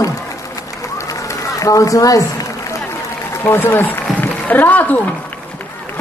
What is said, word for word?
Vă mulțumesc! Vă mulțumesc! Radu!